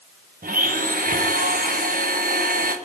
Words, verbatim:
(no speech)